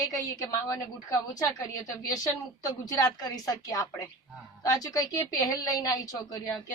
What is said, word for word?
કહીએ કે માવા ને ગુટખા ઓછા કરીએ તો વ્યસન મુક્ત ગુજરાત કરી શકીએ આપણે. તો આજુ કઈ કે પહેલ લઈને આવી છોકરીઓ કે